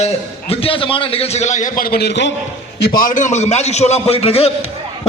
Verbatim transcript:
வித்தியாசமான நிகழ்ச்சிகள்லாம் ஏற்பாடு பண்ணியிருக்கோம். இப்போ ஆல்ரெடி நம்மளுக்கு மேஜிக் ஷோலாம் போயிட்டு இருக்கு.